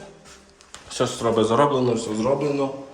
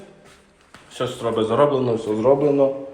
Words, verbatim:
Що ж зроблено? Зроблено, все зроблено.